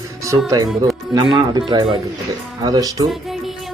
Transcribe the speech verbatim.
ಸೂಕ್ತ ಎಂಬುದು ನಮ್ಮ ಅಭಿಪ್ರಾಯವಾಗಿರುತ್ತದೆ. ಆದಷ್ಟು